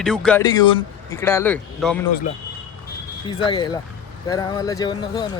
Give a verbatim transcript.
Duke गाडी घेऊन इकडे आलोय डॉमिनोजला पिझ्झा घ्यायला, कारण आम्हाला जेवण नव्हतं.